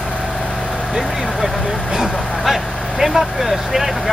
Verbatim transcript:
レフェリーの声かけよう。はい、テンバックしてないときは